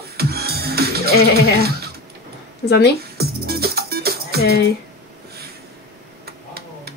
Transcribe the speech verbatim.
É... Zany? Hej.